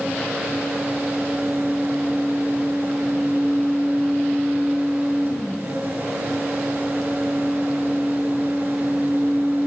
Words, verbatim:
(no speech)